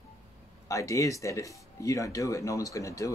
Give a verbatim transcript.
idea is that if you don't do it, no one's going to do it.